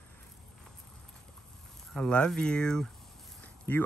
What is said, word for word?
I love you. You